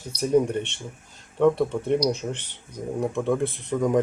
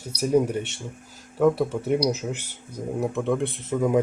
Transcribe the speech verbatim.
циліндрично. Тобто потрібно щось наподобі сосудоматії.